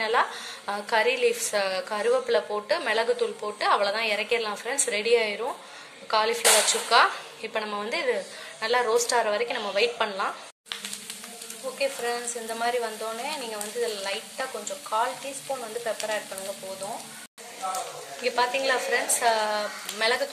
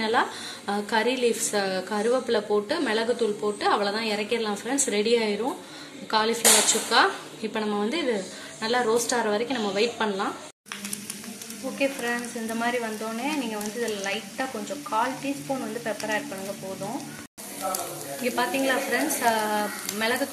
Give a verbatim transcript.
கறி லீவ்ஸ் கருவேப்பிலை போட்டு மிளகுத்தூள் போட்டு அவ்வளவுதான் இறக்கிடலாம் ஃப்ரெண்ட்ஸ். ரெடி ஆயிரும் காலிஃப்ளவர் சுக்கா. இப்போ நம்ம வந்து இது நல்லா ரோஸ்ட் ஆகிற வரைக்கும் நம்ம வெயிட் பண்ணலாம். ஓகே ஃப்ரெண்ட்ஸ், இந்த மாதிரி வந்தோடனே நீங்கள் வந்து இதில் லைட்டாக கொஞ்சம் கால் டீஸ்பூன் வந்து பெப்பர் ஆட் பண்ணுங்க போதும். இங்கே பார்த்தீங்களா ஃப்ரெண்ட்ஸ், மிளகு